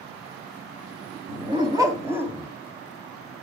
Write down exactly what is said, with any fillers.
(no speech)